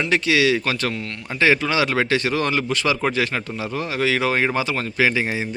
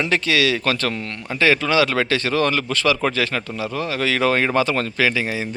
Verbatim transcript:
బండికి కొంచెం అంటే ఎట్లున్నది అట్లా పెట్టేసారు, ఓన్లీ బుష్ వర్క్ అవుట్ చేసినట్టున్నారు. ఈడ ఈడ మాత్రం కొంచెం పెయింటింగ్ అయింది.